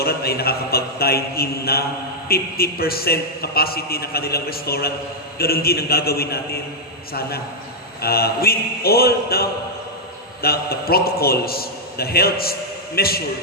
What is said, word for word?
ay nakakapag-dine-in na fifty percent capacity ng kanilang restaurant. Ganon din ang gagawin natin sana. Uh, with all the, the, the protocols, the health measures